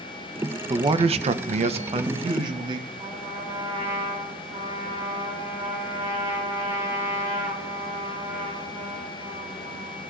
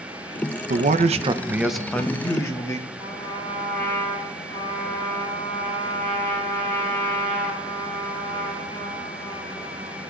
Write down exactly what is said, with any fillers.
The water struck me as unusually